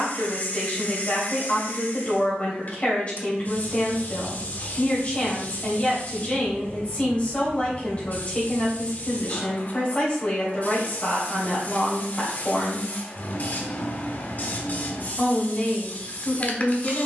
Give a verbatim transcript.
Doctor was stationed exactly opposite the door when her carriage came to a standstill. Mere chance, and yet to Jane it seemed so like him to have taken up his position precisely at the right spot on that long platform. Oh, Nate, who had been given